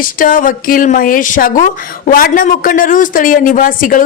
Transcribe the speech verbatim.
ಶ್ರೇಷ್ಠ ವಕೀಲ್ ಮಹೇಶ್ ಹಾಗೂ ವಾರ್ಡ್ನ ಮುಖಂಡರು, ಸ್ಥಳೀಯ ನಿವಾಸಿಗಳು